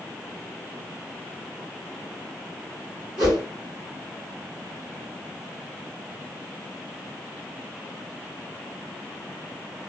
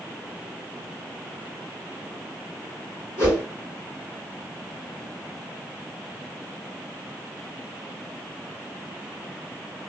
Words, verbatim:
(no speech)